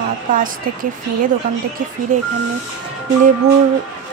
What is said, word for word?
কাজ থেকে ফিরে দোকান থেকে ফিরে এখানে লেবুর